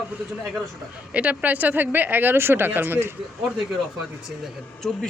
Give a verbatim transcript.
জন্য এগারোশো টাকা। এটা প্রাইসটা থাকবে এগারোশো টাকার মধ্যে। অর্ধেকের অফার দিচ্ছি, দেখেন চব্বিশ